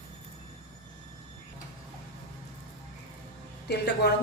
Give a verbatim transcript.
তেলটা গরম